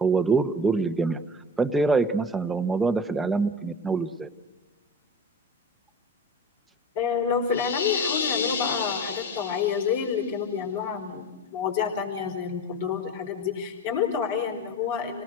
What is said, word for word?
هو دور دور للجميع. فانت ايه رايك مثلا لو الموضوع ده في الاعلام ممكن يتناوله ازاي؟ آه، لو في الإعلام يحاولوا يعملوا بقى حاجات توعية زي اللي كانوا بيعملوها عن مواضيع تانية زي المخدرات، الحاجات دي يعملوا توعية إن هو إن